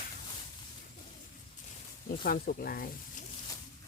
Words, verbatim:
มีความสุขหลาย